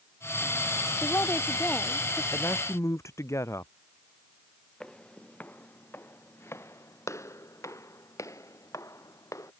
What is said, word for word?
The weather today... At last he moved to get up.